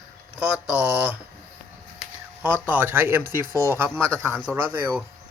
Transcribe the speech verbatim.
ข้อต่อข้อต่อใช้ เอ็ม ซี โฟร์ ครับมาตรฐานโซลาร์เซลล์